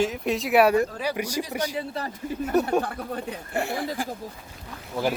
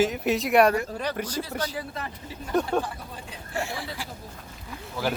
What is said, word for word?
fish కాదు, fish fish ఒకటి